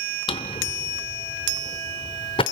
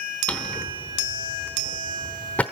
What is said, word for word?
(no speech)